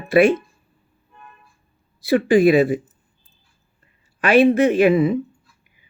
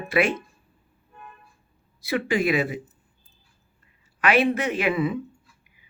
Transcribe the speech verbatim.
காற்றை சுட்டுகிறது. ஐந்து எண்